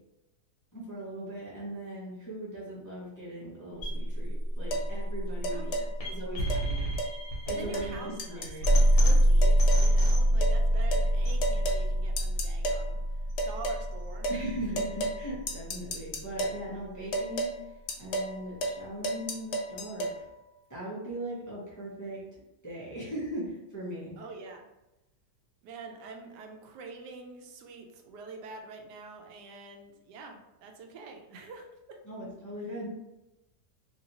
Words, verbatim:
for a little bit, and then who doesn't love getting a little sweet treat? Like, everybody is always having it. And then your house comes with cookies, you know? Like, that's better than any candle you can get from the dang dollar store. Definitely. But yeah, no, baking and showering in the dark. That would be like a perfect day for me. Oh yeah. Man, I'm I'm craving sweets really bad right now, and yeah, that's okay. Oh, it's totally good.